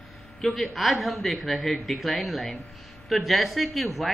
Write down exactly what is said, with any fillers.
क्योंकि आज हम देख रहे हैं डिक्लाइन लाइन। तो जैसे कि वाई